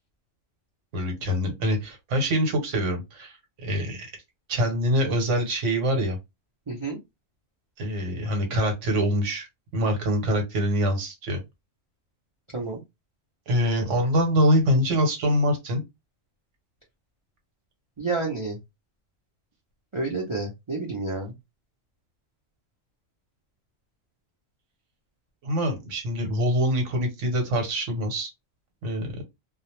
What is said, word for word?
Böyle kendi hani ben şeyini çok seviyorum. Ee, Kendine özel şey var ya, Hı hı. e, hani karakteri olmuş markanın karakterini yansıtıyor. Tamam. Ee, ondan dolayı bence Aston Martin. Yani öyle de ne bileyim ya. Ama şimdi Volvo'nun ikonikliği de tartışılmaz. Ee,